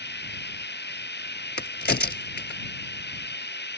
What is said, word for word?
(no speech)